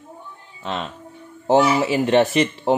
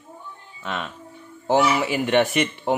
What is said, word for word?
Nah, Om Indrasid, Om